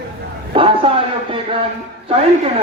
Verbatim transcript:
भाषा एउटै ग्रहण चयन